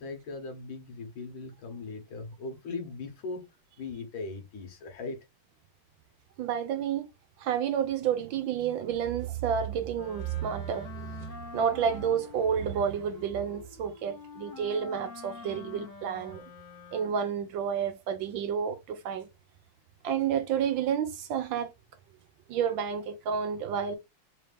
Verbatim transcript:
like uh, the big reveal will come later, hopefully before we hit the eighties, right? By the way, have you noticed O T T villi- villains are getting smarter? Not like those old Bollywood villains who kept detailed maps of their evil plan in one drawer for the hero to find. And uh, today, villains uh, hack your bank account while